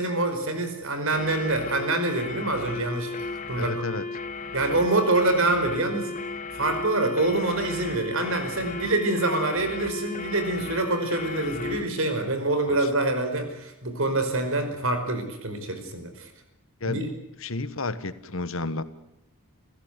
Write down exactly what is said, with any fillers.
Senin, senin anneannenle, anneanne dedin değil mi az önce yanlış? Evet evet. Yani o mod orada devam ediyor. Yalnız farklı olarak oğlum ona izin veriyor. Anneanne sen dilediğin zaman arayabilirsin, dilediğin süre konuşabiliriz gibi bir şey var. Benim oğlum biraz daha herhalde bu konuda senden farklı bir tutum içerisinde. Ya bir şeyi fark ettim hocam ben.